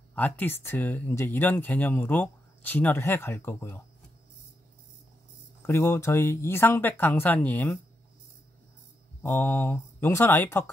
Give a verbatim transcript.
아티스트 이제 이런 개념으로 진화를 해 갈 거고요. 그리고 저희 이상백 강사님 어, 용선 아이파크